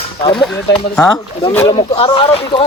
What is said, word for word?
Ha? Araw-araw dito ka.